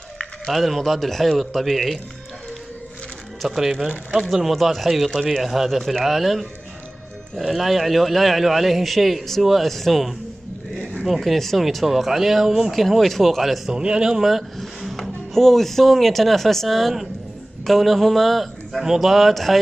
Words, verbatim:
هذا المضاد الحيوي الطبيعي تقريبا أفضل مضاد حيوي طبيعي هذا في العالم، لا يعلو لا يعلو عليه شيء سوى الثوم. ممكن الثوم يتفوق عليها وممكن هو يتفوق على الثوم، يعني هما هو والثوم يتنافسان كونهما مضاد حيوي